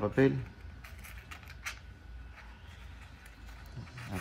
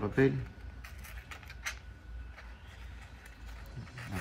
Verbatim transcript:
papel.